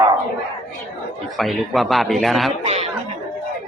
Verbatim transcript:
ไฟลุกว่าบ้าปีแล้วนะครับ